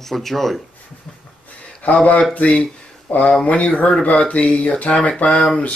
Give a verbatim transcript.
for joy. How about the, um, when you heard about the atomic bombs